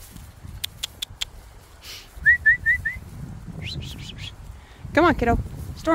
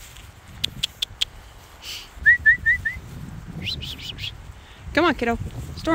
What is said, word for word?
Come on, kiddo.